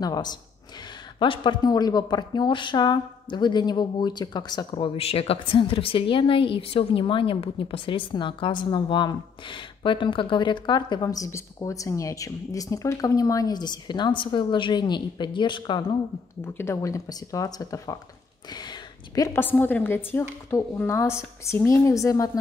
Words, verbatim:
на вас. Ваш партнер либо партнерша, вы для него будете как сокровище, как центр вселенной, и все внимание будет непосредственно оказано вам. Поэтому, как говорят карты, вам здесь беспокоиться не о чем. Здесь не только внимание, здесь и финансовые вложения, и поддержка. Ну, будьте довольны по ситуации, это факт. Теперь посмотрим для тех, кто у нас в семейных взаимоотношениях.